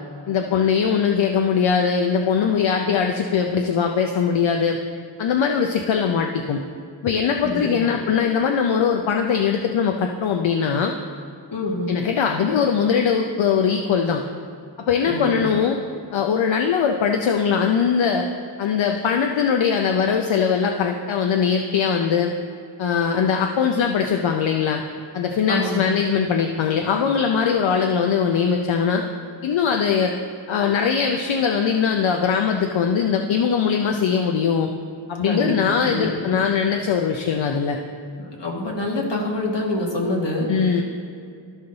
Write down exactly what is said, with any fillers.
இந்த பொண்ணையும் ஒன்றும் கேட்க முடியாது, இந்த பொண்ணும் யார்ட்டையும் அடிச்சு பிடிச்சிப்பா பேச முடியாது, அந்த மாதிரி ஒரு சிக்கலில் மாட்டிக்கும். இப்போ என்னை பொறுத்தவரைக்கும் என்ன அப்படின்னா, இந்த மாதிரி நம்ம ஒரு ஒரு பணத்தை எடுத்துட்டு நம்ம கட்டுறோம் அப்படின்னா, என்ன கேட்டால் அதுவே ஒரு முதலீடு ஒரு ஈக்குவல் தான். அப்போ என்ன பண்ணணும், ஒரு நல்ல ஒரு படித்தவங்கள அந்த அந்த பணத்தினுடைய அந்த வரவு செலவெல்லாம் கரெக்டாக வந்து நேர்த்தியாக வந்து அந்த அக்கௌண்ட்ஸ்லாம் படிச்சிருப்பாங்க இல்லைங்களா, அந்த ஃபினான்ஸ் மேனேஜ்மெண்ட் பண்ணியிருப்பாங்க இல்லையா, அவங்கள மாதிரி ஒரு ஆளுங்களை வந்து இவங்க நியமிச்சாங்கன்னா இன்னும் அது நிறைய விஷயங்கள் வந்து இன்னும் அந்த கிராமத்துக்கு வந்து இந்த இவங்க மூலியமாக செய்ய முடியும் அப்படின்றது நான் இது நான் நினைச்ச ஒரு விஷயம். அதில் ரொம்ப நல்ல தகவல் தான் நீங்கள் சொன்னது.